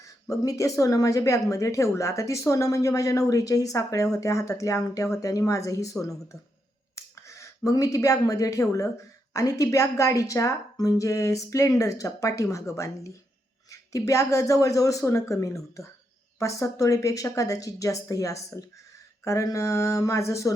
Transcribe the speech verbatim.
मग मी ते सोनं माझ्या बॅगमध्ये ठेवलं. आता ती सोनं म्हणजे माझ्या नवरीच्याही साकळ्या होत्या, हातातल्या अंगठ्या होत्या आणि माझंही सोनं होतं. मग मी ती बॅगमध्ये ठेवलं आणि ती बॅग गाडीच्या म्हणजे स्प्लेंडरच्या पाठीमागं बांधली. ती बॅग जवळजवळ सोनं कमी नव्हतं, पाच सात तोळेपेक्षा कदाचित जास्तही असेल, कारण माझं सोनं